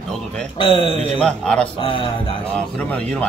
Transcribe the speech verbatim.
넣어도 돼? 에, 밀지 마? 에, 알았어. 아, 아, 그러면 이름